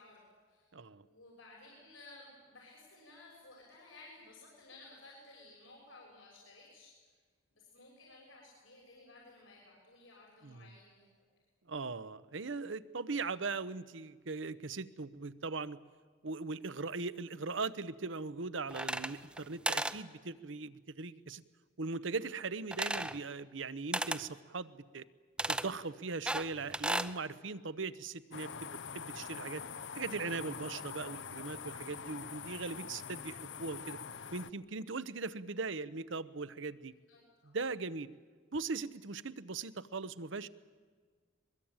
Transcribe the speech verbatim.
آه. وبعدين باحس إن أنا في وقتها يعني اتبسطت إن أنا قفلت الموقع وما اشتريتش، بس ممكن أرجع أشتريها تاني بعد لمّا يبعتوا لي عرض إمم. معيّن. آه، هي الطبيعة بقى وأنتِ ك كسِت وب طبعًا و والإغرائي الإغراءات اللي بتبقى موجودة على الإنترنت أكيد بتغري بتغريكِ كسِت، والمنتجات الحريمي دايمًا بي بي يعني يمكن الصفحات بت بتضخّم فيها شوية الع لإن هم عارفين طبيعة السِت إن هي بتبقى بتحب تشتري الحاجات حاجات العناية بالبشرة بقى والكريمات والحاجات دي، ودي غالبية الستات بيحبوها وكده، وأنتِ يمكن أنتِ قُلتِ كده في البداية الmakeup والحاجات دي، بالضبط. ده جميل. بُصّي يا ستّي أنتِ مشكلتِك بسيطة خالص وما فيهاش